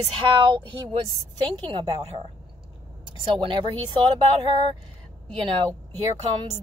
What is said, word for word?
is how he was thinking about her. So whenever he thought about her, you know, here comes